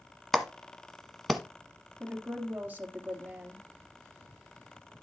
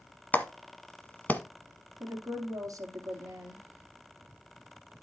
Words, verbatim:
For the good will, said the good man.